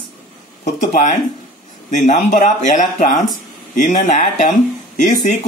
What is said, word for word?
Fifth point, the number of electrons in an atom is equal